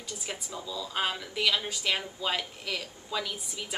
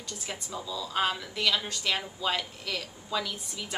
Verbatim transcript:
just gets mobile. Um, they understand what it what needs to be done